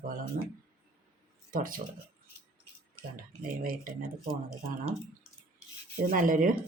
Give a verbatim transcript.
അതുപോലെ ഒന്ന് തുടച്ചു കൊടുക്കുക. കണ്ട നെയ്വായിട്ട് തന്നെ അത് പോകുന്നത് കാണാം. ഇത് നല്ലൊരു